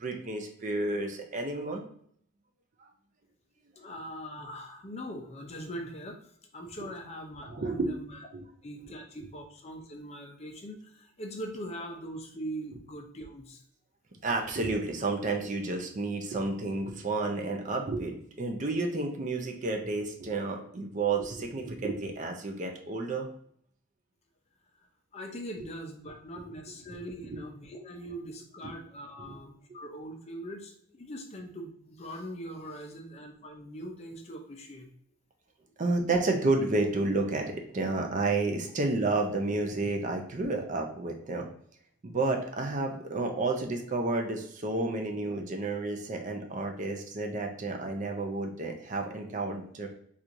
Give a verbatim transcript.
Britney Spears, anyone? Uh, no uh, judgment here. I'm sure I have my own embarrassingly catchy pop songs in my rotation. It's good to have those feel good tunes. Absolutely. Sometimes you just need something fun and upbeat. Uh, Do you think music uh, taste uh, evolves significantly as you get older? I think it does, but not necessarily in a way that you discard uh, your old favorites. You just tend to broaden your horizons and find new things to appreciate. Uh, that's a good way to look at it. Uh, I still love the music I grew up with, uh, but I have uh, also discovered so many new genres and artists that uh, I never would uh, have encountered.